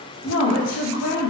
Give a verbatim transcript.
No, it's just grandma.